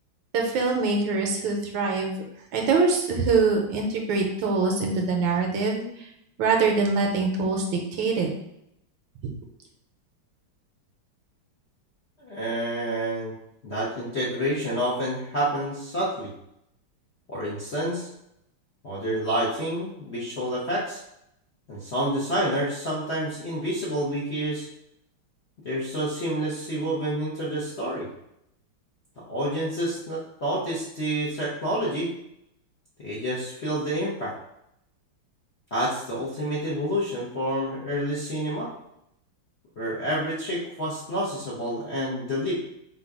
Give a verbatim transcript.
The filmmakers who thrive are those who integrate tools into the narrative rather than letting tools dictate it. And that integration often happens subtly. For instance, modern lighting, visual effects, and sound designers sometimes invisible because they're so seamlessly woven into the story. The audiences not notice the technology, they just feel the impact. That's the ultimate evolution from early cinema, where every trick was noticeable and the leap